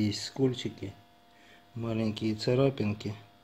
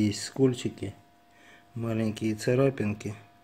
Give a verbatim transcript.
скольчики, маленькие царапинки.